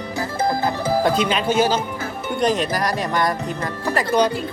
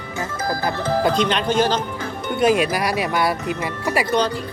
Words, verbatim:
นะคนทำแต่ทีมงานเขาเยอะเนาะเพิ่งเคยเห็นนะฮะเนี่ยมาทีมงานเขาแต่งตัว